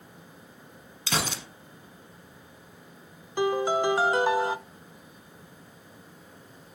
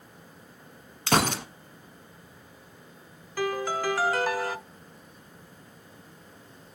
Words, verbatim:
(no speech)